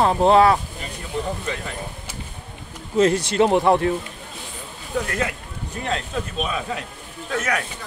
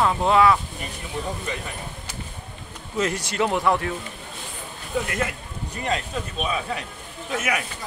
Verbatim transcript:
啊，无啊。市都无透抽啊，真系。过去市都无透抽。这是真，真系，真系，这是无啊，真系，这是真。